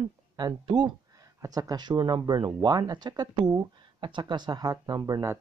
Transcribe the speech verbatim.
and two, at saka sure number na one, at saka two, at saka sa hot number natin